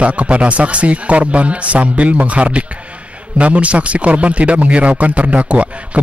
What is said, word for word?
meminta kepada saksi korban sambil menghardik. Namun saksi korban tidak menghiraukan terdakwa.